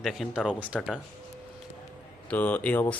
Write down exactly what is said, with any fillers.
দেখেন তার অবস্থাটা। তো এই অবস্থা